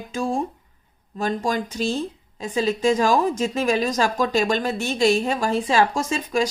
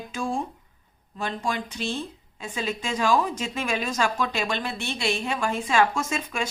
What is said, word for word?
To, one point three ऐसे लिखते जाओ। जितनी वैल्यूज़ आपको टेबल में दी गई है वहीं से आपको सिर्फ क्वेश्चन